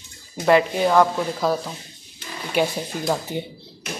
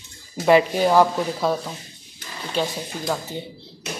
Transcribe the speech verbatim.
बैठ के आपको दिखा देता हूँ कि कैसे फील आती है।